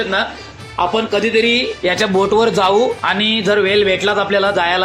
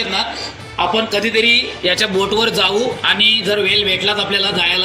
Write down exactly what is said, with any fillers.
ना आपण कधीतरी याच्या बोटवर जाऊ आणि जर वेळ भेटलाच आपल्याला जायला